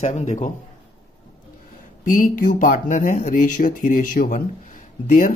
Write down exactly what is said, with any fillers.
seven देखो, P Q partner है, ratio three ratio one, there